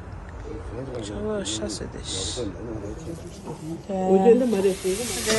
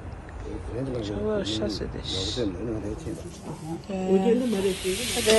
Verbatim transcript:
저거 샷을 돼. 네.